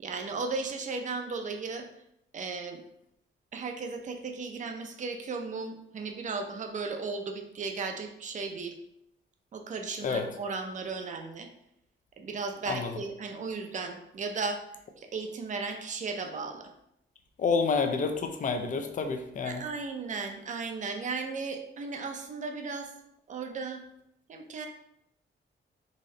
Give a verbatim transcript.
Yani o da işte şeyden dolayı e, herkese tek tek ilgilenmesi gerekiyor mu? Hani biraz daha böyle oldu bittiye gelecek bir şey değil. O karışımların evet. oranları önemli. Biraz belki Anladım. hani o yüzden ya da işte eğitim veren kişiye de bağlı. Olmayabilir, tutmayabilir tabii yani. Aynen, aynen. Yani hani aslında biraz orada hem kendi